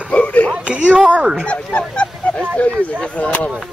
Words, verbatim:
Boot it! Get you hard! I tell you, the different element.